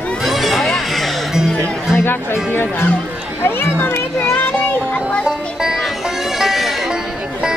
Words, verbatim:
Oh my gosh, I hear that. Are you going to Henry? I love